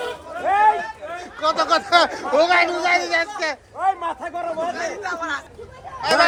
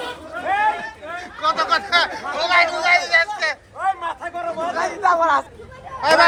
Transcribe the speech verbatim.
কত কত ওলাই ওলাই যাচ্ছে ওই মাথা গরম